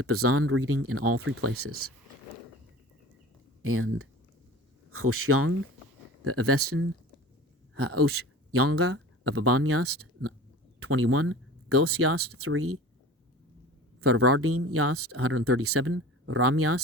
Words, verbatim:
Beyond reading in all three places. And Hoshyang, the Avestan, Ha'oshyanga of Abanyast, twenty-one, Gosyast, three, Farvardin Yast, one hundred thirty-seven, Ramyast,